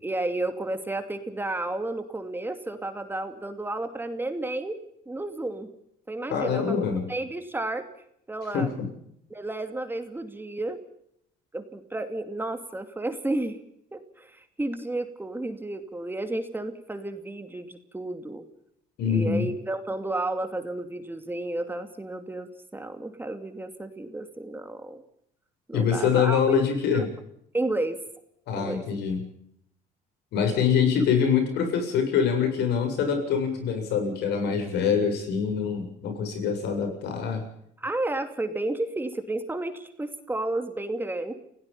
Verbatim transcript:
E aí eu comecei a ter que dar aula. No começo eu estava dando aula para neném no Zoom. Então imagina, ah, eu estava dando Baby Shark pela milésima vez do dia. Pra... Nossa, foi assim, ridículo, ridículo. E a gente tendo que fazer vídeo de tudo. Hum. E aí, tentando aula, fazendo videozinho, eu tava assim, meu Deus do céu, não quero viver essa vida assim, não. não e você dava aula de quê? Inglês. Ah, entendi. Mas tem gente, teve muito professor que eu lembro que não se adaptou muito bem, sabe? Que era mais velho, assim, não, não conseguia se adaptar. Ah, é, foi bem difícil, principalmente, tipo, escolas bem grandes.